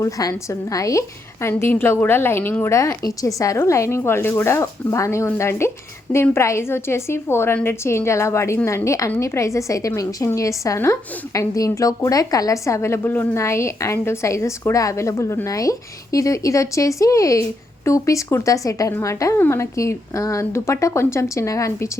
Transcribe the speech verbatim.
Full hands ఉన్నాయి. And దీంట్లో కూడా లైనింగ్ కూడా ఇచ్చేసారు. లైనింగ్ క్వాలిటీ కూడా బాగానే ఉందండి. దీని ప్రైస్ వచ్చేసి ఫోర్ హండ్రెడ్ చేంజ్ అలా పడిందండి. అన్ని ప్రైజెస్ అయితే మెన్షన్ చేస్తాను. అండ్ దీంట్లో కూడా కలర్స్ అవైలబుల్ ఉన్నాయి అండ్ సైజెస్ కూడా అవైలబుల్ ఉన్నాయి. ఇది ఇది వచ్చేసి టూ పీస్ కుర్తా సెట్ అనమాట. మనకి దుపట్టా కొంచెం చిన్నగా అనిపించింది.